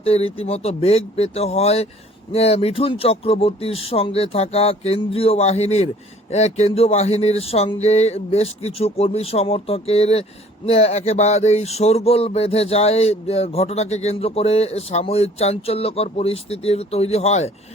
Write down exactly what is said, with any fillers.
রীতিমতো বেগ পেতে হয় মিঠুন চক্রবর্তীর সঙ্গে থাকা কেন্দ্রীয় বাহিনীর কেন্দ্রীয় বাহিনীর সঙ্গে বেশ কিছু কর্মী সমর্থকের একেবারেই শোরগোল বেঁধে যায়। ঘটনাকে কেন্দ্র করে সাময়িক চাঞ্চল্যকর পরিস্থিতির তৈরি হয়।